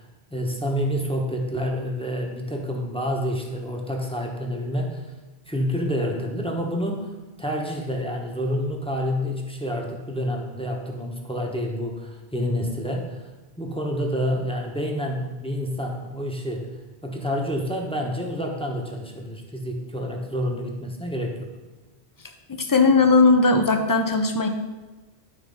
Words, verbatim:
e, samimi sohbetler ve bir takım bazı işleri ortak sahiplenebilme kültürü de yaratabilir. Ama bunu tercihle, yani zorunluluk halinde hiçbir şey artık bu dönemde yaptırmamız kolay değil bu yeni nesile. Bu konuda da yani beynen bir insan o işi vakit harcıyorsa bence uzaktan da çalışabilir. Fiziki olarak zorunlu gitmesine gerek yok. Peki senin alanında uzaktan çalışma